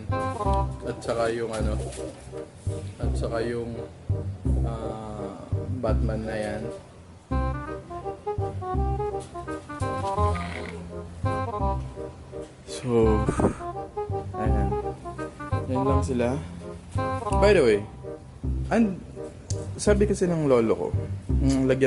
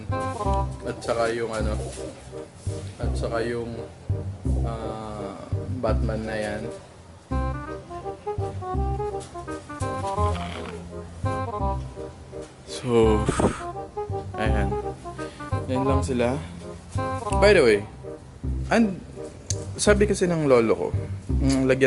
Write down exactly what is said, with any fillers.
At saka yung ano, at saka yung uh, Batman na yan. So, ayan. Yan lang sila. By the way, and sabi kasi ng lolo ko, lagyan